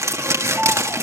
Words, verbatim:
(no speech)